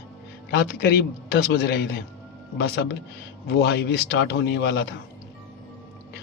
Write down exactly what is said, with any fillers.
रात के करीब दस बज रहे थे। बस अब वो हाईवे स्टार्ट होने वाला था।